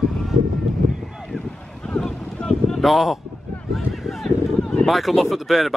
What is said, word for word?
No. Michael Moffat, the Bernabeu.